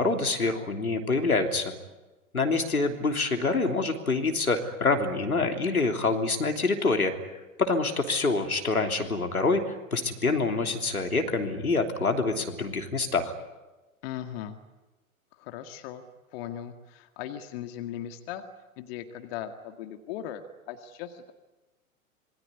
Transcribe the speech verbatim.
Породы сверху не появляются. На месте бывшей горы может появиться равнина или холмистая территория, потому что все, что раньше было горой, постепенно уносится реками и откладывается в других местах. Мгм. Хорошо, понял. А если на Земле места, где когда-то были горы, а сейчас это